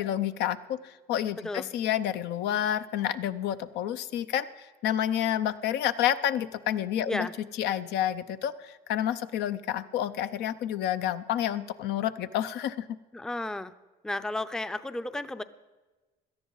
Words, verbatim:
Logika aku, oh iya juga Betul. sih ya dari luar kena debu atau polusi kan namanya bakteri nggak kelihatan gitu kan jadi ya udah Iya. cuci aja gitu, itu karena masuk di logika aku oke akhirnya aku juga gampang ya untuk nurut gitu. Heeh. Nah kalau kayak aku dulu kan kebe